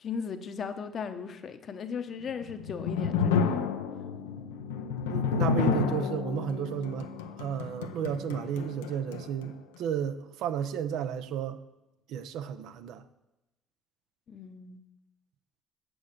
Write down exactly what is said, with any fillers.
君子之交都淡如水，可能就是认识久一点这种。那不一定，就是我们很多说什么呃路遥知马力，日久见人心，这放到现在来说也是很难的。嗯。